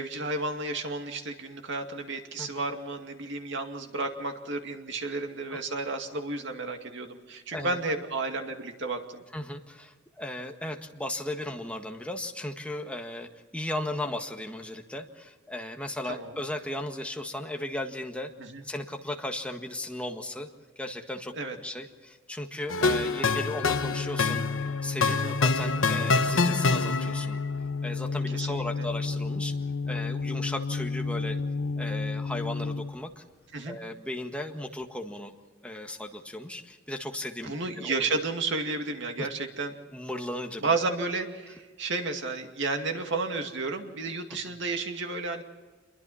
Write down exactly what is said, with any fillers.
Evcil hayvanla yaşamanın işte günlük hayatına bir etkisi var mı? Ne bileyim yalnız bırakmaktır, endişelerindir vesaire. Aslında bu yüzden merak ediyordum. Çünkü ben de Evet. hep ailemle birlikte baktım. Hı hı. Eee, evet, bahsedebilirim bunlardan biraz. Çünkü, eee, iyi yanlarından bahsedeyim öncelikle. Eee, mesela Tamam. özellikle yalnız yaşıyorsan eve geldiğinde Hı hı. seni kapıda karşılayan birisinin olması gerçekten çok güzel bir Evet. şey. Çünkü, eee, yeri geliyor onunla konuşuyorsun, seviyeni zaten, eee, stresini azaltıyorsun. Eee, zaten bilimsel olarak da Kesinlikle. araştırılmış. Eee, yumuşak tüylü böyle, eee, hayvanlara dokunmak, Hı hı. eee, beyinde mutluluk hormonu, eee, salgılatıyormuş. Bir de çok sevdiğim Bunu bir şey var. yaşadığımı söyleyebilirim ya. Gerçekten Mırlanınca böyle. bazen böyle şey mesela yeğenlerimi falan özlüyorum. Bir de yurt dışında yaşayınca böyle hani